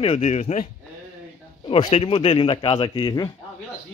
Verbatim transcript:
Meu Deus, né? Gostei do modelinho da casa aqui, viu?